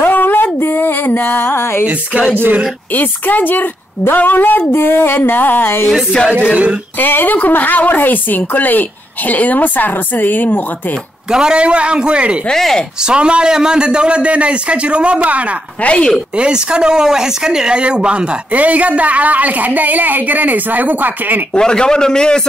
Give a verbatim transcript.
dowladeena iska jir iska jir dowladeena iska jir ee idinku maxaa war haysiin kulay xil idimo saaro sida idin muuqatay gabaray waxaan ku yiri ee Soomaaliya maanta dowladeena iska jir uma baahna haye ee iska dhawo wax iska dhiciyay u baahan tahay ee iga daacala calka hadaa Ilaahay garanaysa igu ka kicin war gabadha miyay